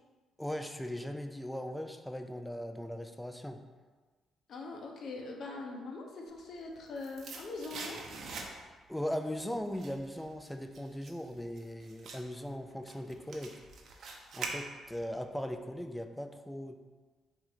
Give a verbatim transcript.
Ouais, je te l'ai jamais dit. Ouais, en vrai, je travaille dans la, dans la restauration. Ah, ok. Euh, ben, normalement, c'est censé être euh, amusant, non? Euh, amusant, oui, amusant, ça dépend des jours, mais amusant en fonction des collègues. En fait, euh, à part les collègues, il n'y a pas trop.